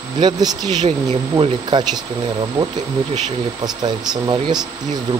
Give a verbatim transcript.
Для достижения более качественной работы мы решили поставить саморез из другого.